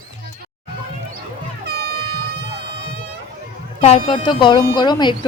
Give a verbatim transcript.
তারপর তো গরম গরম একটু